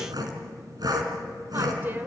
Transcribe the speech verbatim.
I do.